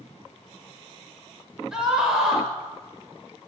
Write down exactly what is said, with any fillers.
No!